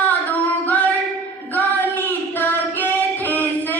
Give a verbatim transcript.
जादूगर गणित के थे से